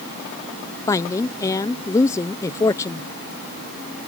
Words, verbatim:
Finding and losing a fortune.